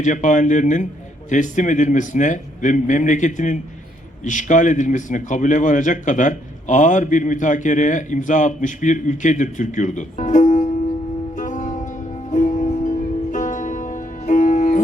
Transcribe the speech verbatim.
cephanelerinin teslim edilmesine ve memleketinin işgal edilmesine kabule varacak kadar ağır bir mütakereye imza atmış bir ülkedir Türk yurdu.